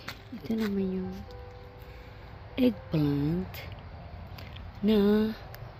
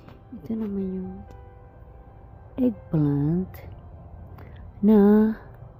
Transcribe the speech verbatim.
Ito naman yung eggplant na